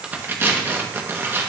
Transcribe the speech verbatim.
(no speech)